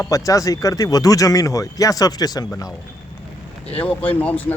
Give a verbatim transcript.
પચાસ એકરથી વધુ જમીન હોય ત્યાં સબસ્ટેશન બનાવો. એવો કોઈ નોર્મ્સ